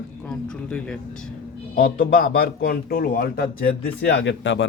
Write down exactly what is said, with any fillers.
control delete অথবা আবার control ওয়ালটা জেড দিছি আগেরটা আবার